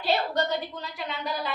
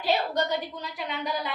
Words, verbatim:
हे उगा कधी कुणाच्या नांदाला